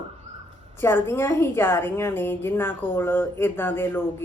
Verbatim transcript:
ਚਲਦੀਆਂ ਹੀ ਜਾ ਰਹੀਆਂ ਨੇ ਜਿਨ੍ਹਾਂ ਕੋਲ ਇਦਾਂ ਦੇ ਲੋਕ